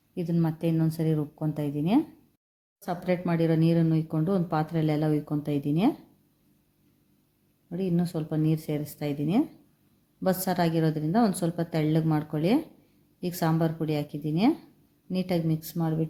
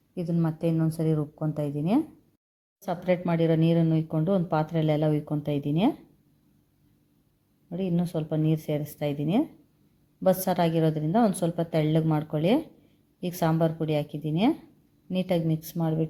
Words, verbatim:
ಇದನ್ನು ಮತ್ತೆ ಇನ್ನೊಂದು ಸರಿ ರುಬ್ಕೊತಾ ಇದ್ದೀನಿ. ಸಪ್ರೇಟ್ ಮಾಡಿರೋ ನೀರನ್ನು ಉಯ್ಕೊಂಡು ಒಂದು ಪಾತ್ರೆಯಲ್ಲೆಲ್ಲ ಉಯ್ಕೊತಾ ಇದ್ದೀನಿ. ನೋಡಿ, ಇನ್ನೂ ಸ್ವಲ್ಪ ನೀರು ಸೇರಿಸ್ತಾ ಇದ್ದೀನಿ. ಬಸ್ಸಾರಾಗಿರೋದ್ರಿಂದ ಒಂದು ಸ್ವಲ್ಪ ತೆಳ್ಳಗೆ ಮಾಡ್ಕೊಳ್ಳಿ. ಈಗ ಸಾಂಬಾರು ಪುಡಿ ಹಾಕಿದ್ದೀನಿ. ನೀಟಾಗಿ ಮಿಕ್ಸ್ ಮಾಡಿಬಿಟ್ಟು